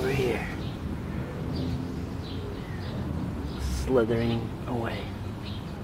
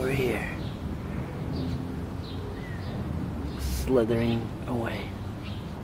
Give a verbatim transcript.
over here, slithering away.